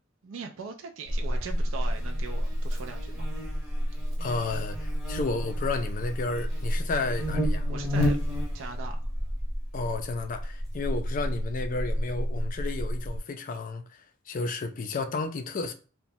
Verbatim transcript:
面包带点心，我还真不知道哎，能给我多说两句吗？呃，其实我我不知道你们那边你是在哪里呀？我是在加拿大。哦，加拿大，因为我不知道你们那边有没有，我们这里有一种非常就是比较当地特色。